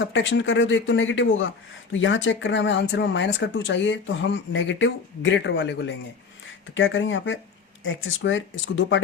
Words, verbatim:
Subtraction कर रहे हो तो एक तो नेगेटिव होगा, तो यहाँ चेक करना हमें आंसर में माइनस का टू चाहिए, तो हम नेगेटिव ग्रेटर वाले को लेंगे। तो क्या करेंगे यहाँ पे एक्स स्क्वायर, इसको दो पार्ट